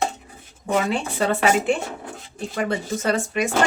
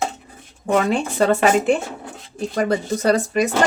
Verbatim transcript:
ગોળને સરસ આ રીતે એકવાર બધું સરસ પ્રેસ કરી